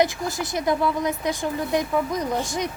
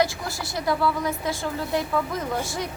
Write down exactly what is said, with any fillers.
Куше ще додавалось те, що в людей побило, жити